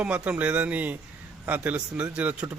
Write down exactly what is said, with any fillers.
మాత్రం లేదని తెలుస్తున్నది. చుట్టుపక్కల